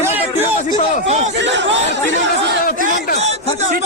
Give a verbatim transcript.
Timon, Timon, Timon,